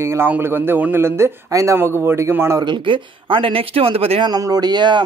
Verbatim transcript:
அவங்களுக்கு வந்து ஒன்றுலேருந்து ஐந்தாம் வகுப்பு படிக்கும் மாணவர்களுக்கு. அண்ட் நெக்ஸ்ட்டு வந்து பார்த்திங்கன்னா நம்மளுடைய